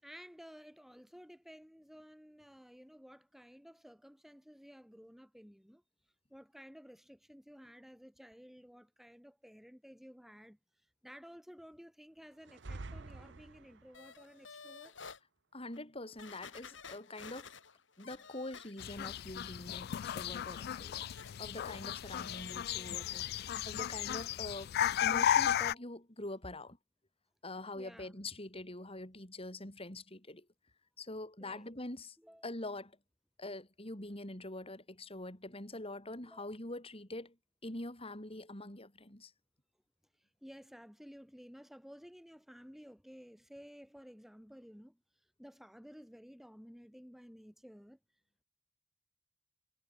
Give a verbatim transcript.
And uh, it also depends on uh, you know what kind of circumstances you have grown up in, you know what kind of restrictions you had as a child, what kind of parentage you've had. That also, don't you think, has an effect on your being an introvert or an extrovert? one hundred percent that is a kind of the core reason of you being an extrovert or introvert, of the kind of surrounding you grew up in, of the kind of uh, emotions that you grew up around, uh, how your Yeah, parents treated you, how your teachers and friends treated you. So that right. depends a lot. Uh, you being an introvert or extrovert depends a lot on how you were treated in your family among your friends. Yes, absolutely. Now, supposing in your family, okay, say for example, you know, the father is very dominating by nature,